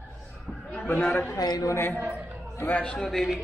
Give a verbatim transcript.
बना रखा है इन्होंने वैष्णो देवी